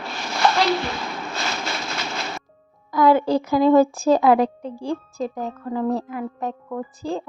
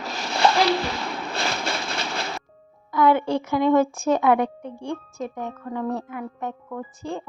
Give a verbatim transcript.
আর এখানে হচ্ছে আরেকটা গিফট, যেটা এখন আমি আনপ্যাক করছি।